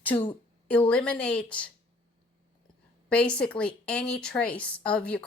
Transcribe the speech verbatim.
to eliminate basically any trace of Ukraine.